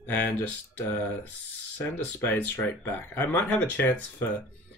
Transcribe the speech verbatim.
and just uh, send a spade straight back. I might have a chance for